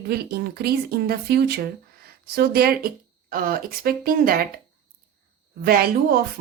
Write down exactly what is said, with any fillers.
will increase in the future. So they are uh, expecting that value of